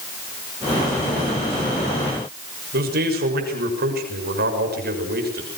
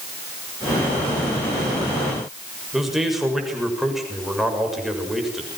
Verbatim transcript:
Those days for which you reproached me were not altogether wasted.